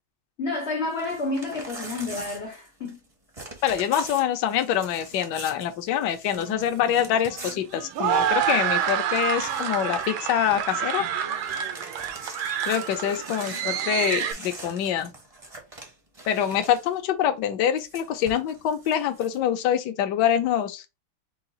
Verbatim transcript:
No, soy más buena comiendo que cocinando, la verdad. Bueno, yo más o menos también, pero me defiendo, en la, en la cocina me defiendo, o sea, hacer varias, varias cositas, como creo que mi fuerte es como la pizza casera, creo que ese es como mi fuerte de, de comida, pero me falta mucho por aprender, es que la cocina es muy compleja, por eso me gusta visitar lugares nuevos.